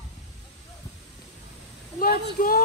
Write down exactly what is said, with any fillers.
Let's go!